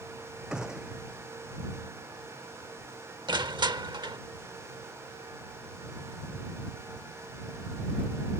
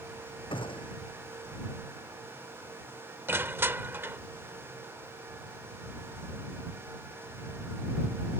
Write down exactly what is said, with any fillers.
(no speech)